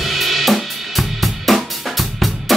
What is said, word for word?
(no speech)